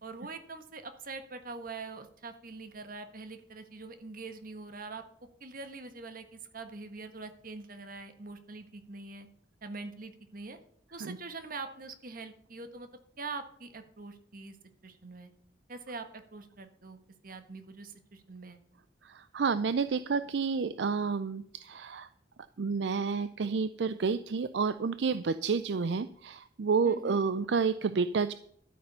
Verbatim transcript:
और वो एकदम से अपसेट बैठा हुआ है, अच्छा फ़ील नहीं कर रहा है, पहले की तरह चीज़ों में एंगेज नहीं हो रहा है और आपको क्लियरली विज़िबल है कि इसका बिहेवियर थोड़ा चेंज लग रहा है, इमोशनली ठीक नहीं है या मेंटली ठीक नहीं है। तो उस हाँ जी। सिचुएशन में आपने उसकी हेल्प की हो, तो मतलब क्या आपकी अप्रोच थी इस सिचुएशन में? कैसे आप अप्रोच करते हो किसी आदमी को जो इस सिचुएशन में है? हाँ, मैंने देखा कि अम, मैं कहीं पर गई थी और उनके बच्चे जो हैं वो हुँ, अ, हुँ। उनका एक बेटा